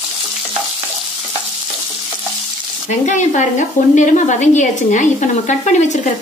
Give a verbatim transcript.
வெங்காயம் பாருங்க பொன்னிறமா வதங்கியாச்சுங்க. இப்ப நம்ம கட் பண்ணி வச்சிருக்கிற